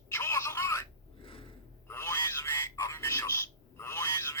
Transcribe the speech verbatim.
조선을 Always be ambitious. Always be